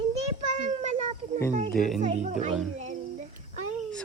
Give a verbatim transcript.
Hindi, parang malapit na tayo hindi, sa hindi doon. Island.